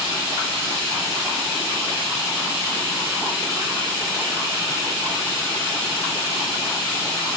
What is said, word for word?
(no speech)